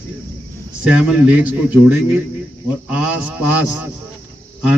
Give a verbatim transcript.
Simon lakes को जोड़ेंगे और आसपास